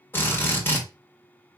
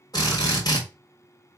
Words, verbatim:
(no speech)